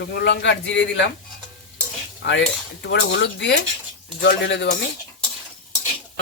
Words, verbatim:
শুকনো লঙ্কা আর জিরে দিলাম, আর একটু পরে হলুদ দিয়ে জল ঢেলে দেবো আমি।